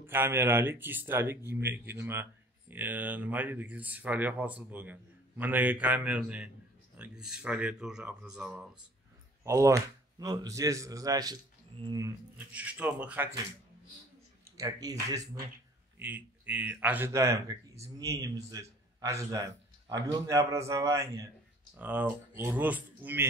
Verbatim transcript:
kamerali, kislali nima nima deydi, gidrotsefaliya hosil bo'lgan. Managa камерный гидроцефалия тоже образовалась. Allah, ну здесь, значит, что мы хотим, какие здесь мы и, и ожидаем, какие изменения мы здесь ожидаем. Объемное образование, рост умений.